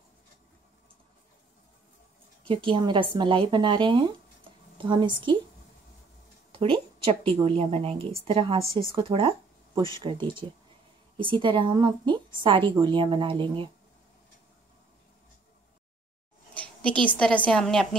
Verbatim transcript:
क्योंकि हम रसमलाई बना रहे हैं तो हम इसकी थोड़ी चपटी गोलियां बनाएंगे। इस तरह हाथ से इसको थोड़ा पुश कर दीजिए। इसी तरह हम अपनी सारी गोलियां बना लेंगे। देखिए इस तरह से हमने अपनी